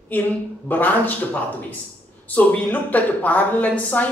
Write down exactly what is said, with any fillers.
in branched pathways. So we looked at parallel enzyme